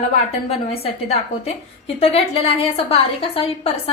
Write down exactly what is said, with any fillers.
वाटण बनवायसाठी दाखवते. इथं घेतलेला आहे असा बारीक असा परसा